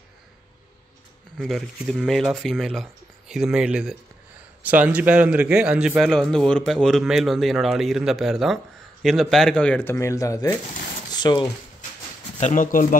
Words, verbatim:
இங்கே இருக்குது. இது மேலா ஃபீமேலா? இது மேல். இது ஸோ அஞ்சு பேர் வந்துருக்கு. அஞ்சு பேரில் வந்து ஒரு பே ஒரு மேல் வந்து என்னோடய ஆள் இருந்த பேர் தான், இருந்த பேருக்காக எடுத்த மேல் தான் அது. So thermocol box